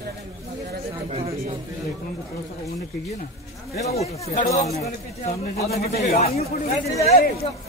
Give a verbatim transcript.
सामने